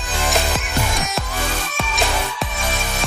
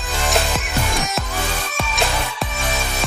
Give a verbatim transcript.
(no speech)